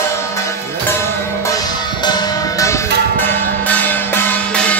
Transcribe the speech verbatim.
(no speech)